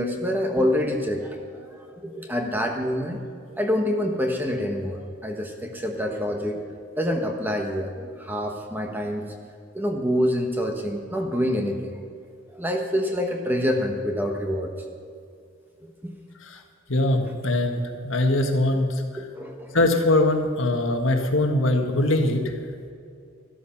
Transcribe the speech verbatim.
That's where I already checked. At that moment, I don't even question it anymore. I just accept that logic doesn't apply here. Half my times, you know, goes in searching, not doing anything. Life feels like a treasure hunt without rewards. Yeah, and I just want search for one uh, my phone while holding it.